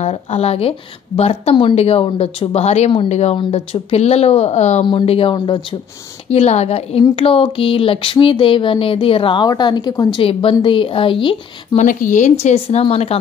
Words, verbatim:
అలాగే భర్త మొండిగా ఉండొచ్చు, భార్య మొండిగా ఉండొచ్చు, పిల్లలు మొండిగా ఉండొచ్చు. ఇలాగా ఇంట్లోకి లక్ష్మీదేవి అనేది రావడానికి కొంచెం ఇబ్బంది అయ్యి మనకి ఏం చేసినా మనకు